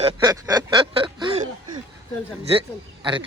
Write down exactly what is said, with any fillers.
चल, चल, चल. जे अरे